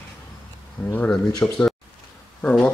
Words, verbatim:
Alright, I'll meet you upstairs. Alright, welcome.